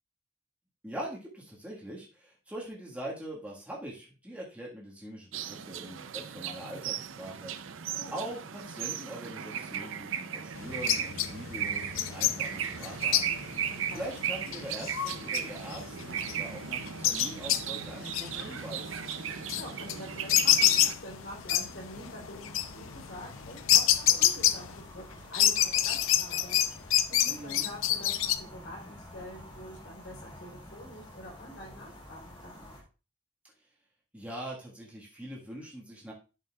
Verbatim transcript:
Ja, die gibt es tatsächlich. Zum Beispiel die Seite Was habe ich? Die erklärt medizinische Begriffe in ganz normaler Alltagssprache. Auch Patientenorganisationen bieten Broschüren und Videos in einfacher Sprache an. Vielleicht fragt Ihre Ärztin oder Ihr Arzt oder auch nach dem Termin auf solche Angebote hinweisen. Ja, und das werde ich machen. Denn nach so einem Termin, da bin ich, wie gesagt, echt auch nach ungesagt. Ich würde alles verstanden haben. Ich bin dann da vielleicht noch die Beratungsstellen, wo ich dann besser telefonisch oder online nachfragen kann. Ja, tatsächlich, viele wünschen sich nach